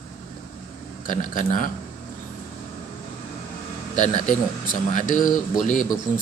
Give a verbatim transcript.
kanak-kanak dan nak tengok sama ada boleh berfungsi